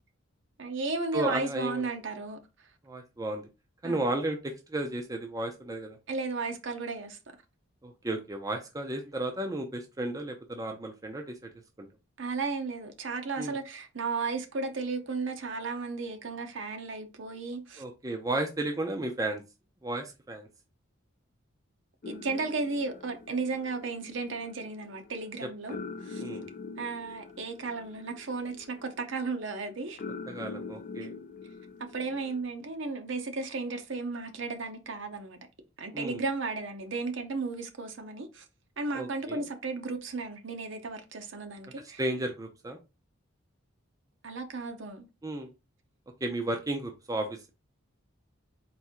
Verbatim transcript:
ఆ! సో, ఏముంది అలా వాయిస్ ఏమి బావుందంటారు. వాయిస్ బావుంది. కానీ ఆ! నువ్వు ఆల్రెడీ టెక్స్ట్ కదా చేసేది. వాయిస్ ఉండదు కదా! లేదు వాయిస్ కాల్ గూడా చేస్తా. ఓకే. ఓకే. వాయిస్ కాల్ చేసిన తర్వాత నువ్వు బెస్ట్ ఫ్రెండో లేకపోతే నార్మల్ ఫ్రెండో డిసైడ్ చేసుకుంటావు. అలా ఏం లేదు. చాట్‌లో హ్మ్. అసలు నా వాయిస్ కూడా తెలియకుండా చాలామంది ఏకంగా ఫ్యాన్‌లయిపోయి ఓకే. వాయిస్ తెలియకుండా మీ ఫ్యాన్స్. వాయిస్‌కి ఫ్యాన్స్. జనరల్‌గా ఇది ఆహ్, నిజంగా ఒక ఇన్సిడెంట్ అనేది జరిగిందనమాట చెప్పు. టెలిగ్రామ్‌లో. హ్మ్. ఆహ్, ఏ కాలంలో నాకు ఫోనొచ్చిన కొత్త కాలంలో అది. కొత్త కాలం. ఓకే. అప్పుడేమైందంటే నేను బేసిక్‌గా స్ట్రేంజర్స్‌తో ఏం మాట్లాడేదాన్ని కాదనమాట. హ్మ్. టెలిగ్రామ్ వాడేదాన్ని. దేనికంటే మూవీస్ కోసమని. అండ్ మాకంటూ ఓకే. కొన్ని సెపరేట్ గ్రూప్స్ ఉన్నాయనమాట. నేనేదైతే వర్క్ చేస్తానో దానికి. అంటే స్ట్రేంజర్ గ్రూప్సా? అలా కాదు. హ్మ్. ఓకే. మీ వర్కింగ్ గ్రూప్స్ ఆఫీస్.